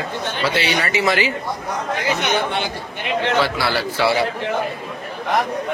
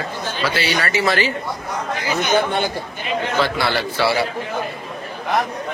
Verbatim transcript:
ಮತ್ತೆ ಈ ನಾಟಿ ಮರಿ ಇಪ್ಪತ್ನಾಲ್ಕು ಸಾವಿರ.